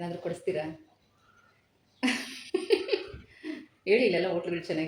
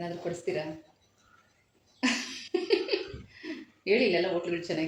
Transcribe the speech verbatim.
ಏನಾದರೂ ಕೊಡಿಸ್ತೀರಾ ಹೇಳಿ, ಇಲ್ಲೆಲ್ಲ ಹೋಟ್ಲುಗಳು ಚೆನ್ನಾಗಿ